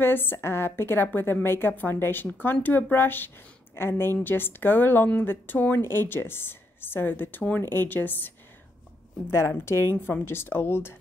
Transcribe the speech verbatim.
uh, pick it up with a Makeup Foundation Contour brush, and then just go along the torn edges. So the torn edges that I'm tearing from just old